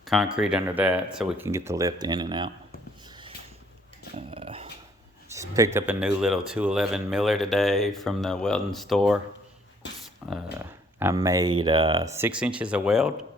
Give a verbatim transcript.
concrete under that so we can get the lift in and out. Uh, just picked up a new little two eleven miller today from the welding store. Uh, I made uh, six inches of weld